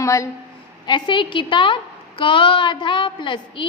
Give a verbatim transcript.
कमल. ऐसे किताब क आधा प्लस ई